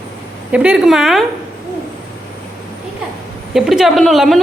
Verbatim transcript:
எப்படி இருக்குமா? எப்படி சாப்பிடணும்? லெமன்